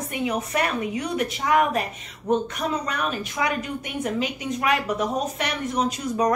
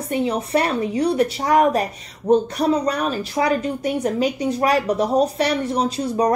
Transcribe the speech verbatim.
in your family. You the child that will come around and try to do things and make things right, but the whole family's going to choose Barack.